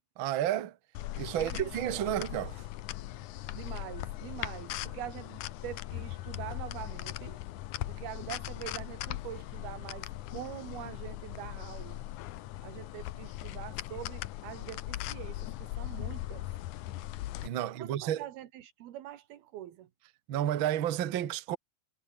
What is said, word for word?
Ah, é? Isso aí é difícil, né, Raquel? Demais, demais. Porque a gente teve que estudar novamente, porque dessa vez a gente não foi estudar mais como a gente dá aula. A gente teve que estudar sobre as deficiências, que são muitas. E não, e Quanto mais você. a gente estuda, mais tem coisa. Não, mas daí você tem que escolher.